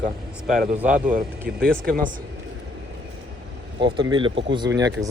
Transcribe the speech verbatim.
Спереду, ззаду, такі диски в нас. По автомобілю, по кузову ніяких